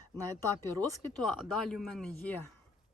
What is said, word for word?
на етапі розквіту, а далі в мене є